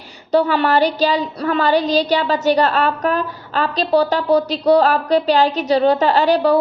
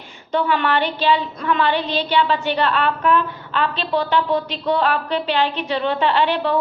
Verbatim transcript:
तो हमारे क्या हमारे लिए क्या बचेगा। आपका आपके पोता पोती को आपके प्यार की ज़रूरत है। अरे बहू